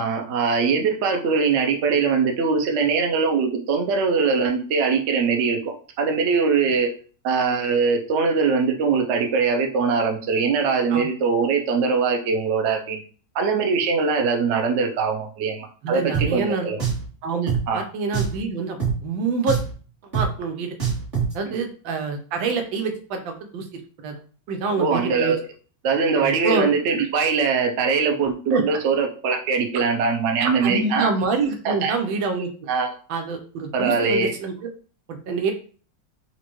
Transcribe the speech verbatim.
அ அ எதிர்பார்ப்புகளின் அடிப்படையில வந்துட்டு ஒரு சில நேரங்கள்ல உங்களுக்கு தொந்தரவுகள வந்துட்டு அளிக்கிற மாரி இருக்கும். அது மாரி ஒரு அ தோணுதல் வந்துட்டு உங்களுக்கு அடிப்படையாவே தோண ஆரம்பிச்சுரும். என்னடா இது மாரி தொ ஒரே தொந்தரவா இருக்கு இவங்களோட அப்படின்னு. அந்த மாரி விஷயங்கள்லாம் ஏதாவது நடந்திருக்கா அவங்க மூலியமா? அத இல்ல பத்தி நெறைய கொஞ்சம் நட சொல்லுங்க. அவங்களுக்கு ஆ. பார்த்தீங்கன்னா, வீடு வந்து அப்ப ரொம்ப சுத்தமா இருக்கணும் வீடு. அதாவது ம். அ தரையில கை வச்சு பார்த்தா கூட தூசி இருக்கக்கூடாது. அப்படிதான் அவங்க ஓ! வீடு அந்த எப்பயும் அளவுக்கு. வச்சிருப்பாங்க. அதாவது இந்த அவ்ளோ வடிவேலு வந்துட்டு துபாய்ல தரையில போட்டுட்டு சோற குழப்பி அடிக்கலான்டான்பானே அந்த மாரி. ஆ? அந்த மாரி இருக்கணும் தான் வீடு அவங்களுக்கு. ஆ அது ஒரு தூசி பரவாயில்லையே! வந்துச்சுன்னா கூட உடனே